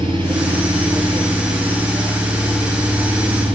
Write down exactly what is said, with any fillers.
(no speech)